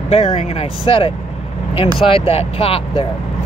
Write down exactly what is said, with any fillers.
bearing and I set it inside that top there.